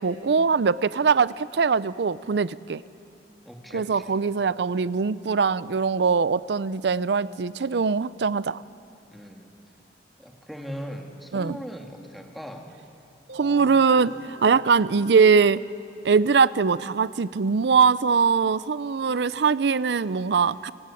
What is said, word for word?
보고 한 몇 개 찾아가지고 캡처해가지고 보내줄게. 오케이. 그래서 거기서 약간 우리 문구랑 이런 거 어떤 디자인으로 할지 최종 확정하자. 음. 그러면 선물은 응. 어떻게 할까? 선물은 아 약간 이게 애들한테 뭐 다 같이 돈 모아서 선물을 사기에는 뭔가